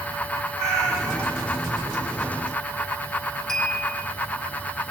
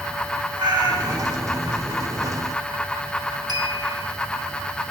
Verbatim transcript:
(no speech)